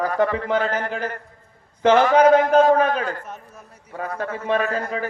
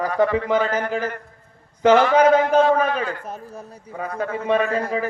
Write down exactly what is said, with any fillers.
प्रस्थापित मराठ्यांकडे, सहकार बँका कोणाकडे? प्रस्थापित मराठ्यांकडे.